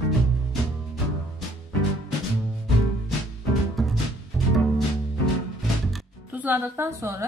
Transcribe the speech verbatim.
Tuzladıktan sonra